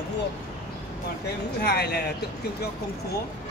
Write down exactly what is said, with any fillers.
vua. Còn cái mũi hai này là tượng trưng cho công chúa.